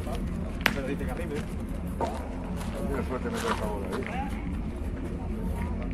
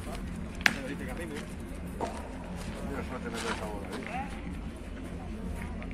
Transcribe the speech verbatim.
Se me dice que a mí me... Buena suerte, no te lo pago la vida.